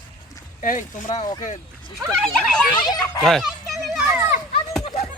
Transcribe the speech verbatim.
এই তোমরা ওকে ডিস্টার্ব দিও না।